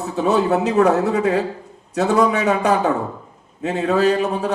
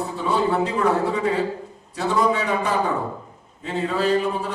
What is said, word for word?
పరిస్థితుల్లో ఇవన్నీ కూడా, ఎందుకంటే చంద్రబాబు నాయుడు అంటా అంటాడు నేను ఇరవై ఏళ్ళ ముందు